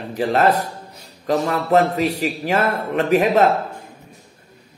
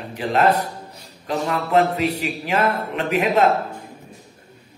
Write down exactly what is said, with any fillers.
Jelas kemampuan fisiknya lebih hebat.